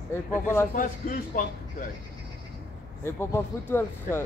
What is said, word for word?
Hey papa, laat eens keurspannend krijgen. Hey papa, voet wel